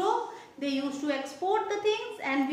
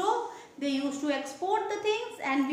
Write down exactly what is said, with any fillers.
So they used to export the things and we